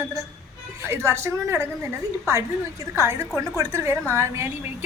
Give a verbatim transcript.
ഇത് വർഷങ്ങൾ കൊണ്ട് കിടക്കുന്നതന്നെ. അതിൻ്റെ പരിധി നോക്കി ഇത് ഇത് കൊണ്ട് കൊടുത്തിട്ട് വേറെ മേടി മേടിക്കാൻ